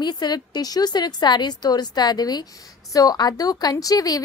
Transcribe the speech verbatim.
Silk tissue silk saris ತೋರಿಸ್ತಾ ಇದೀವಿ. So ಅದು ಕಂಚಿ